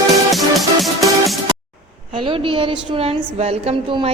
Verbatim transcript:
Hello dear students, welcome to my